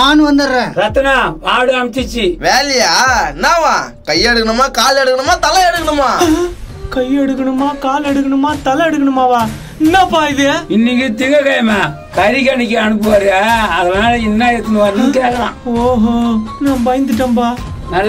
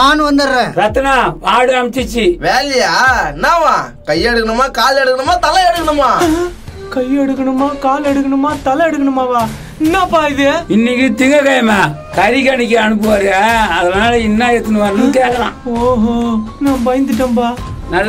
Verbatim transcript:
ஆண் வந்துடுறேன். ரத்னா ஆடு அமிச்சிச்சு. வேலையா என்னவா? கை எடுக்கணுமா கால் எடுக்கணுமா தலை எடுக்கணுமா? கை எடுக்கணுமா கால் எடுக்கணுமா தலை எடுக்கணுமாவா? என்னப்பா இது? இன்னைக்கு திங்கக்கிழமை கறிக்கணிக்கு அனுப்புவாரு, அதனால என்ன எடுத்துன்னு வரணும் கேட்கலாம். ஓஹோ நான் பயந்துட்டேன்பா.